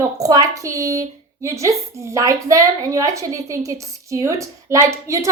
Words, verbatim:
you're quirky, you just like them and you actually think it's cute. Like you talk